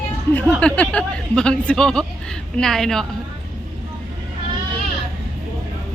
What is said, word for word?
เบิ่งโซนายเนาะ